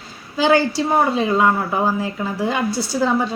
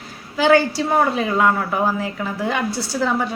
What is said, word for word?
Variety മോഡലുകളാണ് കേട്ടോ വന്നേക്കണത്. Adjust ചെയ്താൻ പറ്റുന്ന